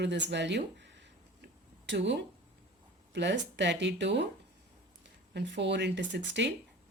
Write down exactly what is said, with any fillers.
this value two plus thirty-two and four into sixteen